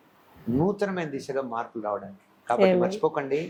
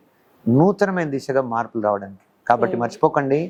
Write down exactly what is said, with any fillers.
నూతనమైన దిశగా మార్పులు రావడానికి. కాబట్టి మర్చిపోకండి,